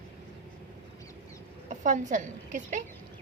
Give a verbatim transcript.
Function किस पे?